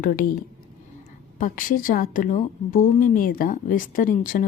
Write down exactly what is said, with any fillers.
పక్షి జాతులు భూమి మీద విస్తరించును